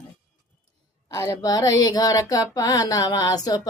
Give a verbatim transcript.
अरे बरई घर का पानावा सो